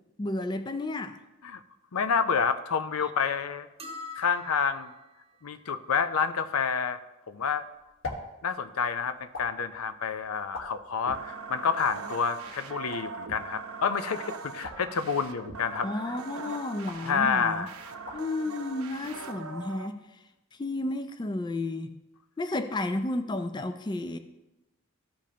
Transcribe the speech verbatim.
เบื่อเลยปะเนี่ยไม่น่าเบื่อครับชมวิวไปข้างทางมีจุดแวะร้านกาแฟผมว่าน่าสนใจนะครับในการเดินทางไปเขาค้อมันก็ผ่านตัวเพชรบุรีอยู่เหมือนกันครับเออไม่ใช่เพชรเพชรบูรณ์อยู่เหมือนกันครับอ๋อเหรอค่ะอืมน่าสนแฮะพี่ไม่เคยไม่เคยไปนะพูดตรงแต่โอเค